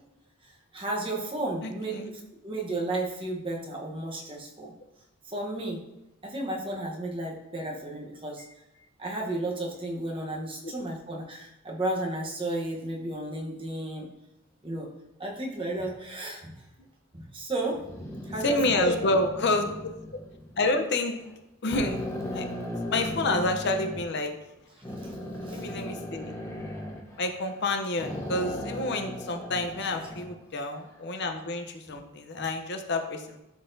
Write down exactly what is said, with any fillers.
Has your phone made Okay. made your life feel better or more stressful? For me, I think my phone has made life better for me because I have a lot of things going on and it's through my phone. I browse and I saw it maybe on LinkedIn, you know, I think like that. So, has your Same me as phone well, because I don't think I, my phone has actually been like, maybe let me say, my companion. Because even when sometimes when I feel down or when I'm going through something and I just start pressing